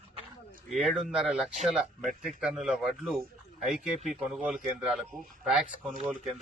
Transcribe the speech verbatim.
ఏడున్నర లక్షల మెట్రిక్ టన్నుల వడ్లు ఐకేపీ కొనుగోలు కేంద్రాలకు, ప్యాక్స్ కొనుగోలు కేంద్రాలకు